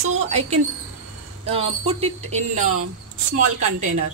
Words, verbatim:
So I can uh, put it in a small container.